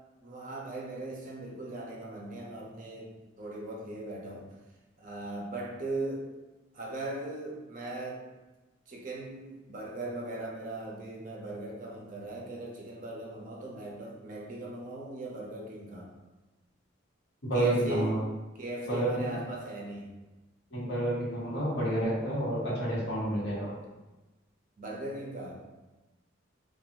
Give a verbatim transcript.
हाँ भाई, मेरा इस टाइम बिल्कुल जाने का मन नहीं है, मैं अपने थोड़ी बहुत लिए बैठा हूँ। बट अगर मैं चिकन बर्गर वगैरह, मेरा अभी मैं बर्गर का मन कर रहा है कि अगर चिकन बर्गर मंगाऊँ तो मैकडो मैकडी का मंगाऊँ या बर्गर किंग का। बर्गर किंग का केएफसी मंगाओ। केएफसी बर्गर हमारे किंग आसपास है नहीं। नहीं, बर्गर किंग का मंगाओ, बढ़िया रहता है और अच्छा डिस्काउंट मिल जाएगा। बर्गर किंग का